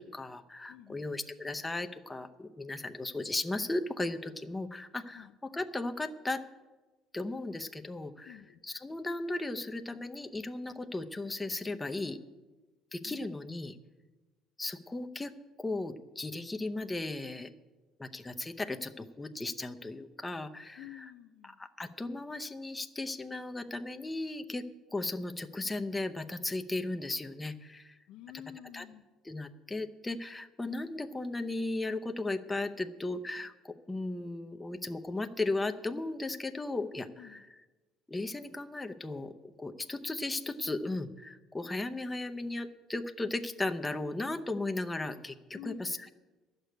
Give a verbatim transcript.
か、うん。こう用意してくださいとか、皆さんでお掃除しますとかいう時も、あ、うん。分かった分かったって思うんですけど、うん。その段取りをするためにいろんなことを調整すればいい、できるのに、そこを結構ギリギリまで、ま、気が付いたらちょっと放置しちゃうというか、うーん。あ後回しにしてしまうがために、結構その直前でバタついているんですよね。うーバタバタバタっん。てなって、で、ま、なんでこんなにやることがいっぱいあってと、こうーん、もういつも困ってるわって思うんですけど、いや、うん。冷静に考えると、こう一つじ一つ、うん、こう早め早めにやっておくとできたんだろうなと思いながら、結局やっぱさうん。